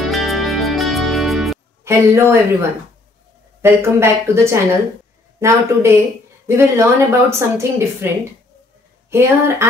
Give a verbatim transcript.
Hello everyone, welcome back to the channel. Now today we will learn about something different. Here I